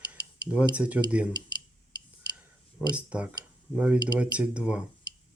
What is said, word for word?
двадцять один. Ось так. Навіть двадцять два.